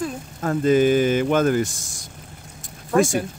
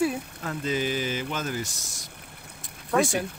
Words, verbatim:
and the water is freezing.